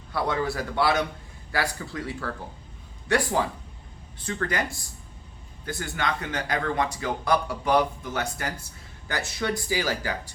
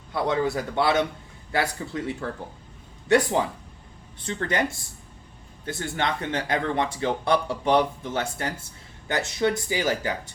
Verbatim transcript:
hot water was at the bottom. That's completely purple. This one, super dense. This is not going to ever want to go up above the less dense. That should stay like that.